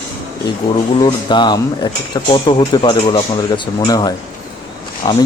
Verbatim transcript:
এই গরুগুলোর দাম এক একটা কত হতে পারে বলে আপনাদের কাছে মনে হয়? আমি